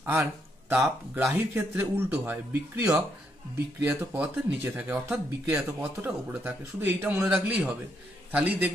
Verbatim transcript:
আর তাপগ্রাহীর ক্ষেত্রে উল্টো হয়, বিক্রিয়ক বিক্রিয়াত পদার্থের নিচে থাকে, অর্থাৎ বিক্রিয়াত পদার্থটা উপরে থাকে। শুধু এইটা মনে রাখলেই হবে, তাহলেই